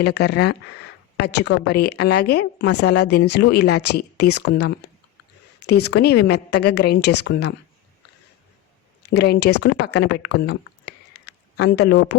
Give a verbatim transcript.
జీలకర్ర, పచ్చి కొబ్బరి, అలాగే మసాలా దినుసులు, ఇలాచి తీసుకుందాం. తీసుకుని ఇవి మెత్తగా గ్రైండ్ చేసుకుందాం. గ్రైండ్ చేసుకుని పక్కన పెట్టుకుందాం. అంతలోపు